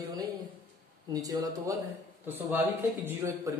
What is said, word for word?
zero नहीं है, नीचे वाला तो वन है, तो स्वाभाविक है कि जीरो एक परिमेय